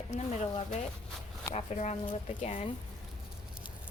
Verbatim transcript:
in the middle of it, wrap it around the lip again,